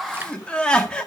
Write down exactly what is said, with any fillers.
(no speech)